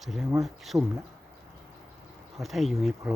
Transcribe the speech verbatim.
แสดงว่าซุ่มแล้วเขาไทยอยู่ในโพร